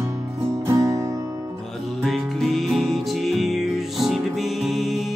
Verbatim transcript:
But lately tears seem to be